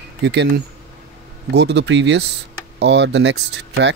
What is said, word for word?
you can go to the previous or the next track.